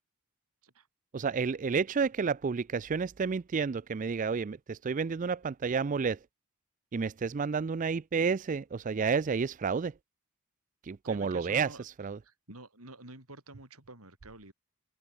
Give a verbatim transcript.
O sea, el, el hecho de que la publicación esté mintiendo, que me diga, oye, te estoy vendiendo una pantalla AMOLED y me estés mandando una I P S, o sea, ya desde ahí es fraude. Que como lo veas, no, es fraude. No, no, no importa mucho para Mercado Libre.